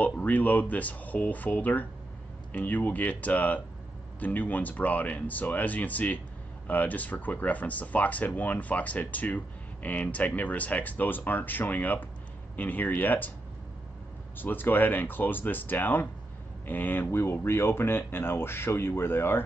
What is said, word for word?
reload this whole folder and you will get uh, the new ones brought in. So as you can see, uh, just for quick reference, the Foxhead one, Foxhead two, and Technivorous Hex, those aren't showing up in here yet. So let's go ahead and close this down and we will reopen it and I will show you where they are.